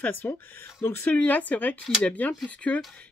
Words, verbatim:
façon. Donc celui-là, c'est vrai qu'il est bien puisque